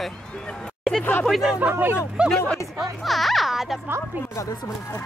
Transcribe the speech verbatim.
Is it the poison puppy? No, no. Ah, the puppy. Oh my God, there's so many.